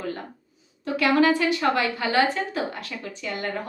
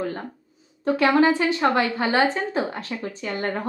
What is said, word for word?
করলাম। তো কেমন আছেন সবাই? ভালো আছেন তো? আশা করছি আল্লাহর রহমতে